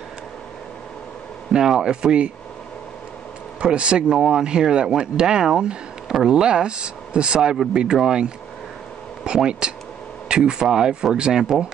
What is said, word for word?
Now if we put a signal on here that went down or less, the side would be drawing zero point two five, for example.